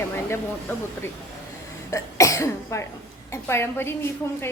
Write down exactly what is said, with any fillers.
എൻ്റെ മൂത്ത പുത്രി പഴംപൊരി ബീഫും